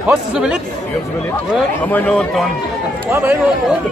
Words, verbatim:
Hast du es überlebt? Ich hab's überlebt. Ja. Haben wir noch dann.